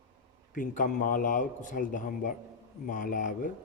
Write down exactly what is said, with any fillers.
පින්කම් මාලාව කුසල් දහම් මාලාව